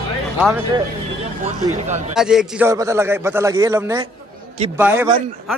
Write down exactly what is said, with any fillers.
हाँ वैसे आज एक चीज और पता लगा पता लगी है लव ने कि बाय वन